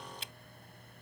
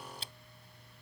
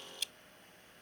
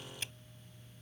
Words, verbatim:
(no speech)